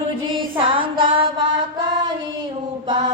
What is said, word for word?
गुरुजी सांगावा काही उपाय.